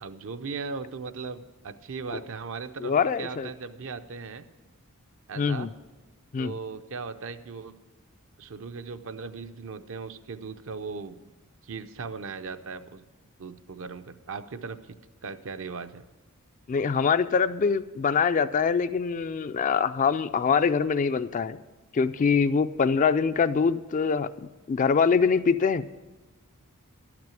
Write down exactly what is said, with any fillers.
अब जो भी है वो तो मतलब अच्छी बात है। हमारे तरफ तो दोबारा क्या ऐसा। होता है, जब भी आते हैं ऐसा, हम्म। तो हम्म। क्या होता है कि वो शुरू के जो पंद्रह बीस दिन होते हैं उसके दूध का वो खीर सा बनाया जाता है, उस दूध को गर्म कर। आपके तरफ की का क्या रिवाज है? नहीं, हमारी तरफ भी बनाया जाता है, लेकिन अ, हम हमारे घर में नहीं बनता है, क्योंकि वो पंद्रह दिन का दूध अ, घर वाले भी नहीं पीते हैं।